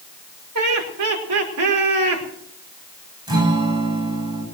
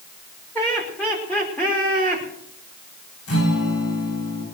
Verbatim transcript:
(no speech)